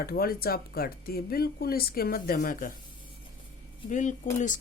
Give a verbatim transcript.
काट वाली चाप काटती है बिल्कुल इसके मध्य में का, बिल्कुल इस